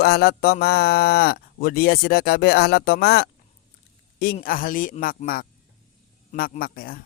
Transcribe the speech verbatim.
ahlat toma wudia sira kabeh ahlat toma ing ahli mak-mak mak-mak ya